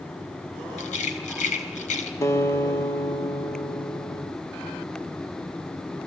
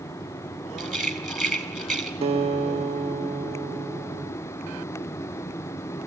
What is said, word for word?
(no speech)